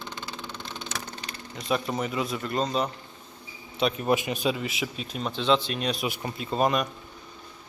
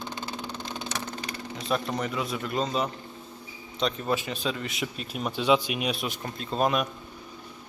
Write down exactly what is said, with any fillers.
Więc tak to, moi drodzy, wygląda. Taki właśnie serwis szybkiej klimatyzacji, nie jest to skomplikowane.